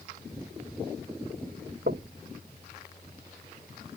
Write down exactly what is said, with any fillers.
(no speech)